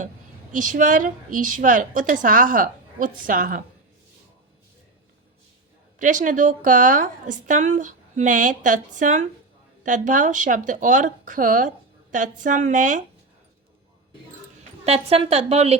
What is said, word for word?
ईश्वर ईश्वर। उत्साह उत्साह। प्रश्न दो क स्तंभ में तत्सम तद्भव शब्द और ख तत्सम में तत्सम तद्भव लिख